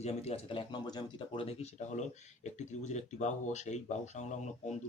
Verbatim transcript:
জ্যামিতি আছে, তাহলে এক নম্বর জ্যামিতিটা পড়ে দেখি। সেটা হলো একটি ত্রিভুজের একটি বাহু ও সেই বাহু সংলগ্ন কোণ